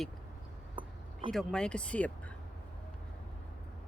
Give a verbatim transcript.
พี่ดอกไม้ก็เสียบ